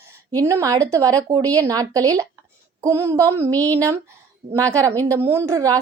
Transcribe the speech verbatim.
இன்னும் அடுத்து வரக்கூடிய நாட்களில் கும்பம், மீனம், மகரம் இந்த மூன்று ராசி